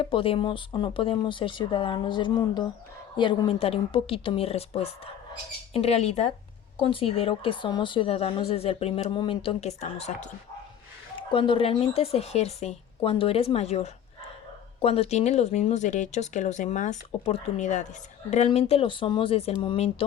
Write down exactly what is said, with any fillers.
¿Podemos o no podemos ser ciudadanos del mundo? Y argumentaré un poquito mi respuesta. En realidad, considero que somos ciudadanos desde el primer momento en que estamos aquí. Cuando realmente se ejerce, cuando eres mayor, cuando tienes los mismos derechos que los demás, oportunidades. Realmente lo somos desde el momento